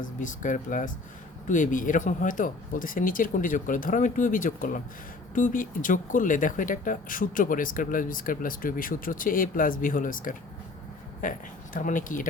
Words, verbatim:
B square plus two A B এরকম হয়তো বলতেছে নিচের কোনটি যোগ করে। ধরো আমি টু এ বি যোগ করলাম, টু বি যোগ করলে দেখো এটা একটা সূত্র পড়ে, square plus B square plus two A B, সূত্র হচ্ছে এ প্লাস বি হোল স্কোয়ার। হ্যাঁ, তার মানে কি এটা